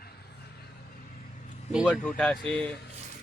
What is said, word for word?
તુવર ઠૂઠા છે,